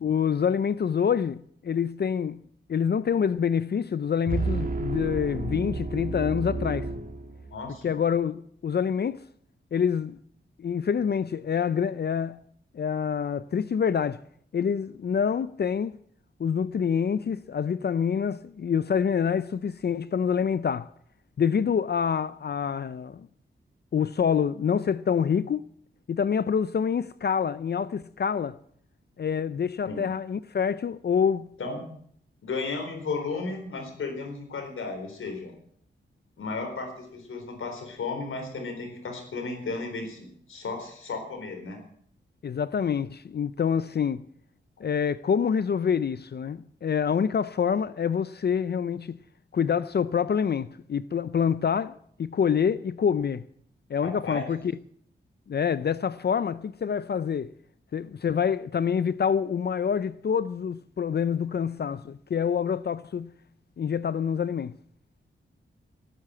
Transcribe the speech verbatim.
Os alimentos hoje, eles têm, eles não têm o mesmo benefício dos alimentos de vinte, trinta anos atrás. Nossa. Porque agora os alimentos, eles, infelizmente, é a, é a, é a triste verdade, eles não têm os nutrientes, as vitaminas e os sais minerais suficientes para nos alimentar. Devido a, a o solo não ser tão rico e também a produção em escala, em alta escala, é, deixa a terra infértil ou... Então, ganhamos em volume, mas perdemos em qualidade, ou seja, a maior parte das pessoas não passa fome, mas também tem que ficar suplementando em vez de só, só comer, né? Exatamente. Então, assim, é, como resolver isso, né? É, a única forma é você realmente cuidar do seu próprio alimento e plantar e colher e comer. É a única ah, forma, é. porque é, dessa forma, o que, que você vai fazer? Você vai também evitar o, o maior de todos os problemas do cansaço, que é o agrotóxico injetado nos alimentos.